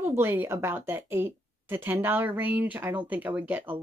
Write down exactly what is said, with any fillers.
probably about that eight to ten dollar range. I don't think I would get a